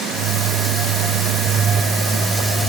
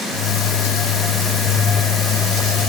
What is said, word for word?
(no speech)